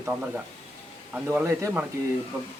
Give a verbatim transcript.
తొందరగా. అందువల్ల అయితే మనకి